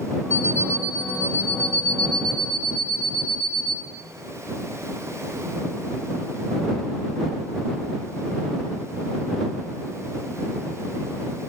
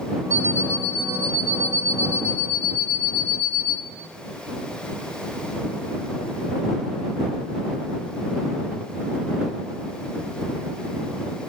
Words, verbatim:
(no speech)